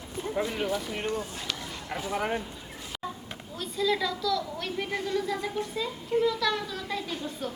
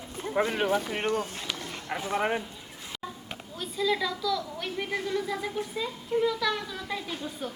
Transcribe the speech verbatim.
কবে নিলো বাস নিলো আর তো বাড়াবেন ওই ছেলেটাও তো ওই মেয়েটার জন্য যা যা করছে তুমিও তো আমার জন্য তাই তাই করছো